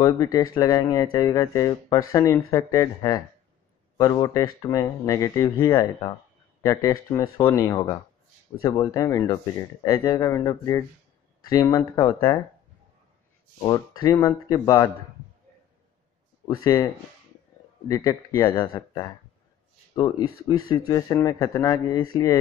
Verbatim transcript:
कोई भी टेस्ट लगाएंगे एच आई वी का, चाहे पर्सन इन्फेक्टेड है पर वो टेस्ट में नेगेटिव ही आएगा या टेस्ट में शो नहीं होगा, उसे बोलते हैं window period. H I we का विंडो पीरियड थ्री मंथ का होता है और थ्री मंथ के बाद उसे डिटेक्ट किया जा सकता है। तो इस इस सिचुएशन में खतरनाक है, इसलिए